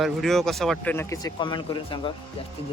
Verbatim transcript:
Video कसा वाटतोय नक्कीच एक कॉमेंट करून सांगा. जास्तीत